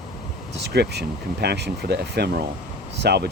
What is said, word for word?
Description: compassion for the ephemeral, salvage